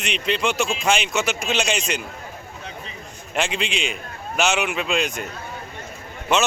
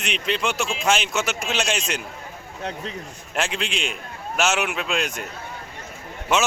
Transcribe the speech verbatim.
জি পেঁপে তো খুব ফাইন। কতটুকু লাগাইছেন? এক বিঘে। এক বিঘে দারুণ পেঁপে হয়েছে।